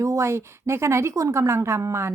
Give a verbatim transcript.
ด้วยในขณะที่คุณกำลังทำมัน